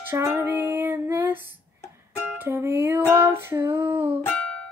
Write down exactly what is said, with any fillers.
Trying to be in this, tell me you are too.